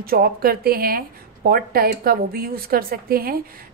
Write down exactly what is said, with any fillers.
Chop करते हैं pot type का, वो भी यूज कर सकते हैं।